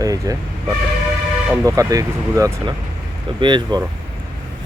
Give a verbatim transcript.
এই যে অন্ধকার থেকে কিছু বোঝা যাচ্ছে না, তো বেশ বড়।